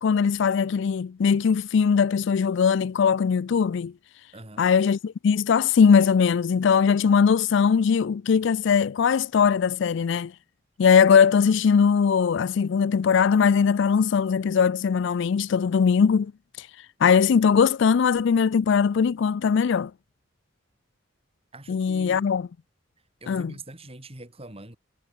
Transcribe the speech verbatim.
quando eles fazem aquele meio que o filme da pessoa jogando e colocam no YouTube. Aham. Aí eu já tinha visto assim, mais ou menos. Então eu já tinha uma noção de o que que a série, qual é a história da série, né? E aí agora eu tô assistindo a segunda temporada, mas ainda tá lançando os episódios semanalmente, todo domingo. Aí assim, tô gostando, mas a primeira temporada por enquanto tá melhor. Acho E ah, que eu vi ah, bastante gente reclamando